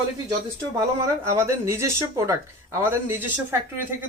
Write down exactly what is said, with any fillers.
quality যথেষ্ট ভালো মানের, আমাদের নিজস্ব প্রোডাক্ট, আমাদের নিজস্ব ফ্যাক্টরি থেকে